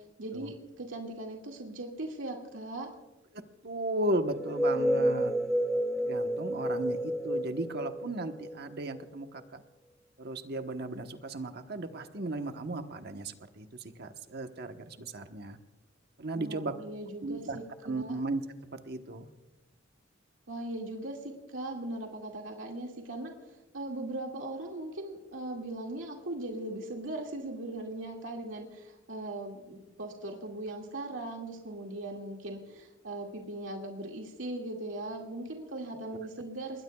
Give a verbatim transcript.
Jadi Betul. kecantikan itu subjektif ya, Kak? Betul, betul banget. Tergantung orangnya itu. Jadi kalaupun nanti ada yang ketemu Kakak, terus dia benar-benar suka sama Kakak, udah pasti menerima kamu apa adanya, seperti itu sih, Kak, secara garis besarnya. Pernah Oh, dicoba iya juga sih, menciptakan Kak. mindset seperti itu? Wah, iya juga sih, Kak, benar apa kata Kakaknya sih, karena, eee, beberapa orang mungkin, eee, bilangnya aku jadi lebih segar sih sebenarnya, Kak, dengan, eee, postur tubuh yang sekarang, terus kemudian mungkin, eee, pipinya agak berisi gitu ya, mungkin kelihatan lebih segar